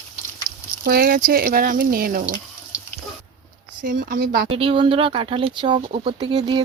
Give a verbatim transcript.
হয়ে গেছে, এবার আমি নিয়ে নেব। সেম আমি বাকি বন্ধুরা কাঁঠালের চপ উপর থেকে দিয়ে